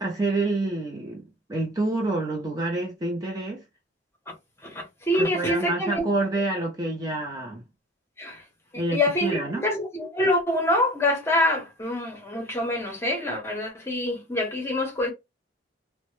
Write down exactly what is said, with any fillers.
hacer el, el tour o los lugares de interés Sí, que así fueran más exactamente. acorde a lo que ella, ella Y a fin de quisiera, ¿no? cuentas, haciéndolo uno gasta mm, mucho menos, ¿eh? La verdad, sí, ya que hicimos cuentas